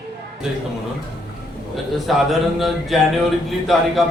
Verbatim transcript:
म्हणून साधारण जानेवारीतली तारीख